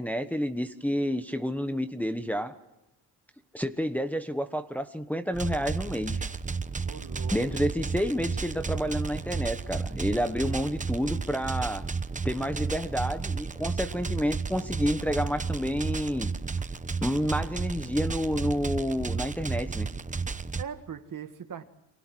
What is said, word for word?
internet, ele disse que chegou no limite dele já. Pra você ter ideia, ele já chegou a faturar cinquenta mil reais no mês. Dentro desses seis meses que ele tá trabalhando na internet, cara. Ele abriu mão de tudo pra ter mais liberdade e, consequentemente, conseguir entregar mais também, mais energia no, no, na internet, né? É, porque se tá